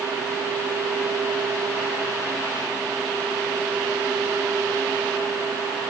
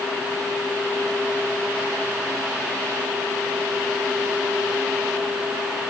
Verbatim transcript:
(no speech)